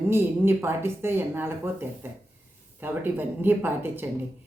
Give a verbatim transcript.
అన్నీ ఇన్ని పాటిస్తే ఎన్నాళ్ళకో తెస్తాయి. కాబట్టి ఇవన్నీ పాటించండి.